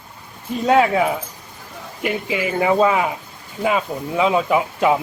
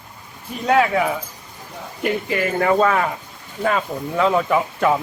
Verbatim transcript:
ทีแรกอะเก่งๆนะว่าหน้าฝนแล้วเราเจาะจอม